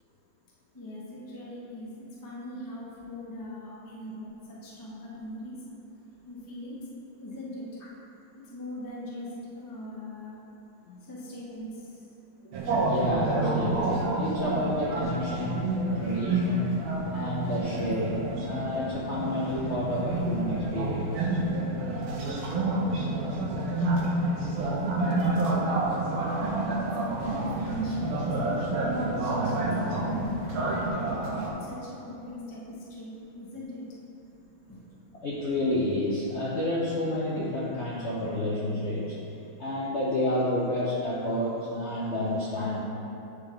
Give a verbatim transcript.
Yes, it really is. It's funny how food uh, can evoke such stronger memories and feelings, isn't it? It's more than just uh, sustenance. Yeah, absolutely. It's about the connection, creation, and the sharing. Uh, it's a fundamental part of the human experience. It's such a complex tapestry, isn't it? It really is. Uh, there are so many different kinds of relationships, and they all require efforts and understanding.